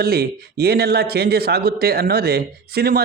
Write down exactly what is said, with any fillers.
ಅಲ್ಲಿ ಏನೆಲ್ಲ ಚೇಂಜಸ್ ಆಗುತ್ತೆ ಅನ್ನೋದೇ ಸಿನಿಮಾ